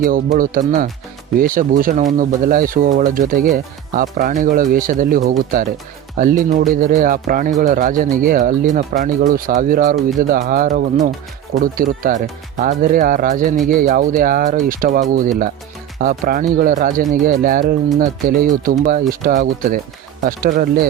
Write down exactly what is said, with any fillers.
ಒಬ್ಬಳು ತನ್ನ ವೇಷಭೂಷಣವನ್ನು ಬದಲಾಯಿಸುವವಳ ಜೊತೆಗೆ ಆ ಪ್ರಾಣಿಗಳ ವೇಷದಲ್ಲಿ ಹೋಗುತ್ತಾರೆ. ಅಲ್ಲಿ ನೋಡಿದರೆ ಆ ಪ್ರಾಣಿಗಳ ರಾಜನಿಗೆ ಅಲ್ಲಿನ ಪ್ರಾಣಿಗಳು ಸಾವಿರಾರು ವಿಧದ ಆಹಾರವನ್ನು ಕೊಡುತ್ತಿರುತ್ತಾರೆ. ಆದರೆ ಆ ರಾಜನಿಗೆ ಯಾವುದೇ ಆಹಾರ ಇಷ್ಟವಾಗುವುದಿಲ್ಲ. ಆ ಪ್ರಾಣಿಗಳ ರಾಜನಿಗೆ ಲ್ಯಾರನಿನ ತಲೆಯು ತುಂಬ ಇಷ್ಟ ಆಗುತ್ತದೆ. ಅಷ್ಟರಲ್ಲೇ